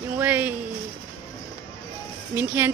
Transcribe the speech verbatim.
因为明天